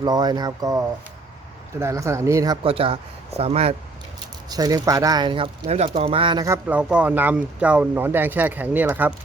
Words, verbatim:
ร้อยนะครับก็จะได้ลักษณะนี้นะครับก็จะสามารถใช้เลี้ยงปลาได้นะครับในลำดับต่อมานะครับเราก็นำเจ้าหนอนแดงแช่แข็งนี่แหละครับ